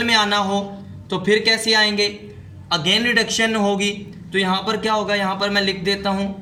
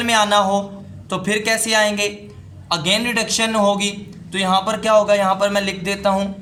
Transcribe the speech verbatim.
में आना हो तो फिर कैसे आएंगे, अगेन रिडक्शन होगी तो यहाँ पर क्या होगा, यहाँ पर मैं लिख देता हूँ